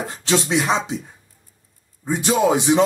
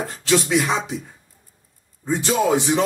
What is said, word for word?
Just be happy. Rejoice in all